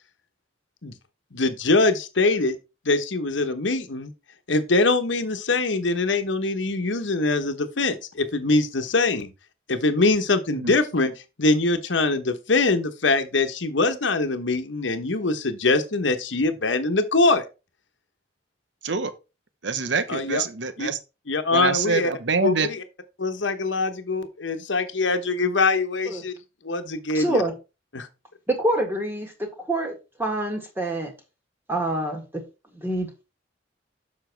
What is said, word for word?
the judge stated that she was at a meeting. If they don't mean the same, then it ain't no need of you using it as a defense. If it means the same. If it means something different, then you're trying to defend the fact that she was not in a meeting and you were suggesting that she abandoned the court. Sure. That's exactly uh, that's that, that's your when Honor, I said had, abandoned for psychological and psychiatric evaluation once again. Sure. The court agrees. The court finds that uh, the the